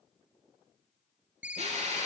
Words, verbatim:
(no speech)